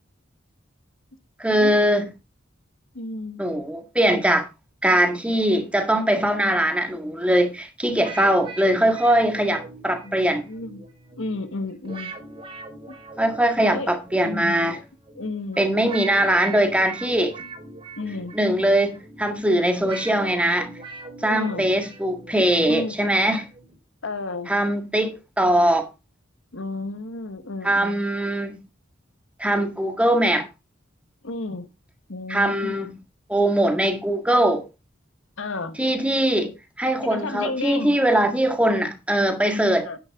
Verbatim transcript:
คืออืหนูมเปลี่ยนจากการที่จะต้องไปเฝ้าหน้าร้านอะหนูเลยขี้เกียจเฝ้าเลยค่อยๆขยับปรับเปลี่ยนอืมอืมอืมอืมค่อยๆขยับนี่ปรับเปลี่ยนอืมมาอืมเป็นไม่มีหน้าร้านโดยการที่อืมหนึ่งเลยทำสื่อในโซเชียลไงนะสร้าง อืม Facebook อื Page มใช่ไหมเออทำ TikTok อืมอืมทอืมำทำ Google Map อืมอืทมำโปรโมทใน Google อ่าที่ที่ให้คนเขาแล้วทำนิ่ที่งที่เวลาที่คนอ่ะเออไปเสิร์ชๆอ่ะ